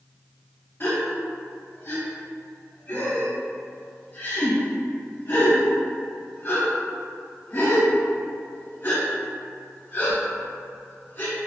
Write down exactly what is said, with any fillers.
(no speech)